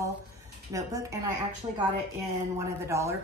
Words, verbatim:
notebook, and I actually got it in one of the dollar